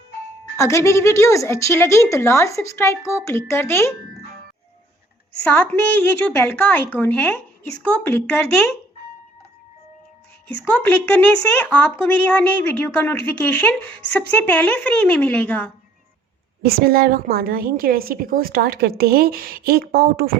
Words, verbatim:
अगर मेरी वीडियोस अच्छी लगी तो लाल सब्सक्राइब को क्लिक कर दें। साथ में ये जो बेल का आइकॉन है इसको क्लिक कर दें। इसको क्लिक करने से आपको मेरी हर नई वीडियो का नोटिफिकेशन सबसे पहले फ्री में मिलेगा। बिस्मिल्लाहिर्रहमानिर्रहीम की रेसिपी को स्टार्ट करते हैं। एक पाव टू